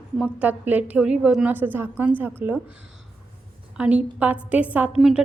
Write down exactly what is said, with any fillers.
मग त्यात प्लेट ठेवली, वरून असं झाकण झाकलं आणि पाच ते सात मिनटं